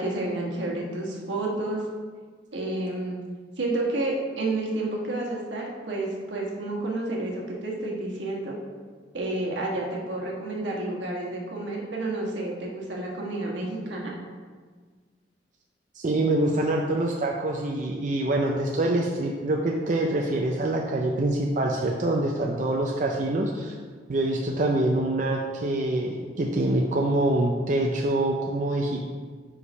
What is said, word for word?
se vean chévere tus fotos. Em, siento que en el tiempo que vas a estar, pues puedes como conocer eso que te estoy diciendo. Eh, allá te puedo recomendar lugares de comer, pero no sé, ¿te gusta la comida mexicana? Sí, me gustan harto los tacos y, y bueno, de esto del street, creo que te refieres a la calle principal, ¿cierto? Donde están todos los casinos. Yo he visto también una que, que tiene como un techo como de